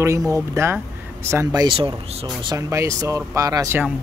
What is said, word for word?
remove the sun visor. So sun visor para siyang